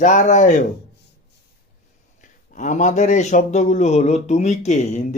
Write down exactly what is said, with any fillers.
जा रहे हो। আমাদের এই শব্দগুলো হলো তুমি কে হিন্দি